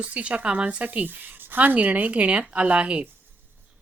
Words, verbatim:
दुरुस्तीच्या कामांसाठी हा निर्णय घेण्यात आला आहे।